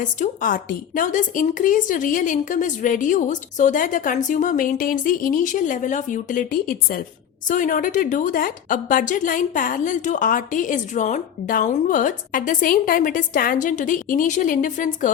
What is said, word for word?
to R T. Now this increased real income is reduced so that the consumer maintains the initial level of utility itself. So in order to do that, a budget line parallel to R T is drawn downwards. At the same time, it is tangent to the initial indifference curve